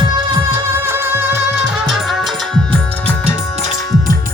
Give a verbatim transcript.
(no speech)